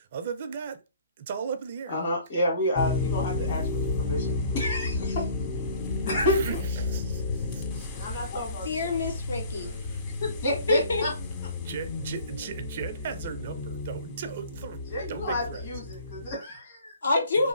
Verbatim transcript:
Other than that, it's all up in the air. Uh huh. Yeah, we uh, you don't have to ask for permission. I'm not talking about Dear Miss Ricky. Jen, Jen, Jen, Jen has her number. Don't don't, th- Jen, don't make threats. Use it, 'cause I do